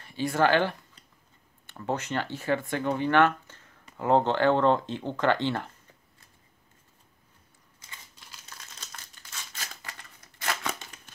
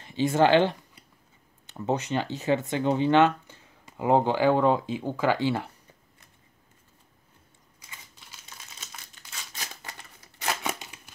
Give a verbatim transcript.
Izrael, Bośnia i Hercegowina, logo euro i Ukraina.